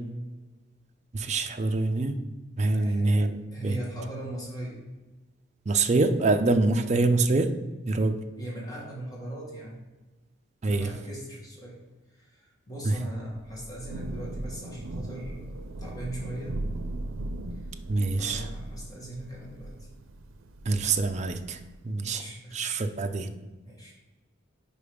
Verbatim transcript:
مفيش حضارية ما هي النهاية هي بقت الحضارة المصرية. مصرية، أقدم واحدة هي المصرية يا راجل. هي من أقدم الحضارات يعني. أنا أيوة. ركزت في السؤال. بص أنا هستأذنك دلوقتي بس عشان خاطر تعبان شوية. ماشي. فهستأذنك أنا دلوقتي. ألف سلام عليك، ماشي ماشي. أشوفك بعدين. ماشي.